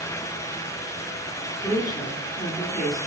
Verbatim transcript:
Solution will be placed